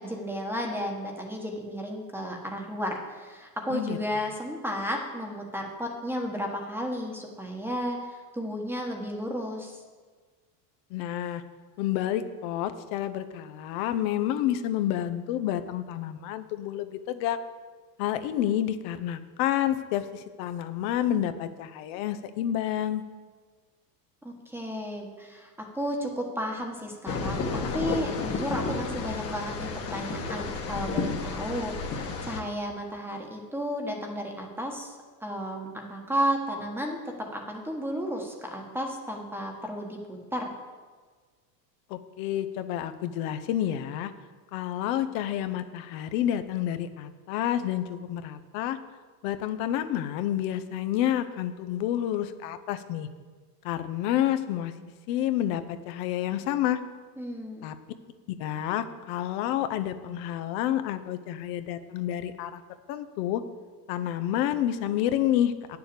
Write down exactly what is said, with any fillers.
Jendela dan batangnya jadi miring ke arah luar. Aku Oh gitu. juga sempat memutar potnya beberapa kali supaya tumbuhnya lebih lurus. Nah, membalik pot secara berkala memang bisa membantu batang tanaman tumbuh lebih tegak. Hal ini dikarenakan setiap sisi tanaman mendapat cahaya yang seimbang. Oke, aku cukup paham sih sekarang, tapi jujur aku masih banyak banget nih pertanyaan. Kalau boleh tahu, cahaya matahari itu datang dari atas, em, apakah tanaman tetap akan tumbuh lurus ke atas tanpa perlu diputar? Oke, coba aku jelasin ya. Kalau cahaya matahari datang dari atas dan cukup merata, batang tanaman biasanya akan tumbuh lurus ke atas nih. Karena semua sisi mendapat cahaya yang sama. Hmm, Tapi ya, kalau ada penghalang atau cahaya datang dari arah tertentu, tanaman bisa miring nih ke